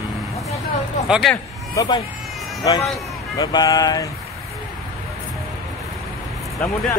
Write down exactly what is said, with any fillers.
Oke, bye bye. Bye bye. Bye bye. Kemudian